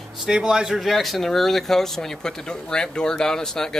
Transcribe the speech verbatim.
Stabilizer jacks in the rear of the coach, so when you put the do ramp door down, it's not going